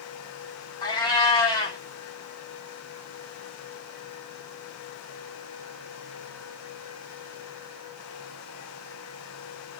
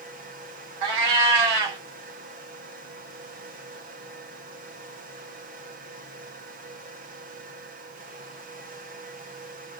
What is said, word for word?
(no speech)